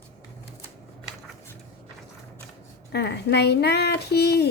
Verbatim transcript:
อ่าในหน้าที่